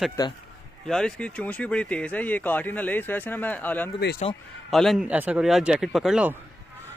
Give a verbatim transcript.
सकता है यार, इसकी चूंच भी बड़ी तेज़ है, ये काट ही ना ले, इस वजह से ना मैं आलियान को भेजता हूँ। आलियान ऐसा करो यार, जैकेट पकड़ लो